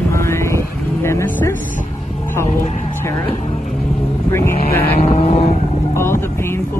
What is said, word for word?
My nemesis, Paulo Terra, bringing back all the painful